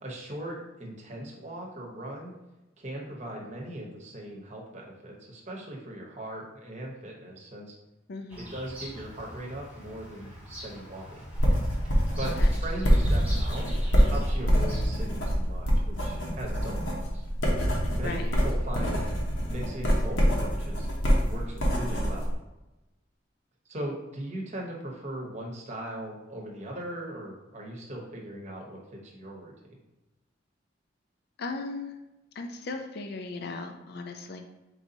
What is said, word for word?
A short, intense walk or run can provide many of the same health benefits, especially for your heart and fitness, since it Mhm. does get your heart rate up more than steady walking. But Okay. spreading your steps out helps you avoid sitting too much, which has its own pros. Many Right. people find that mixing both approaches works really well. So, do you tend to prefer one style over the other, or are you still figuring out what fits your routine? Um, I'm still figuring it out, honestly.